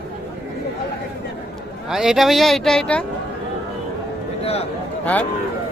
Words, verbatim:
আর এটা ভাইয়া এটা এটা হ্যাঁ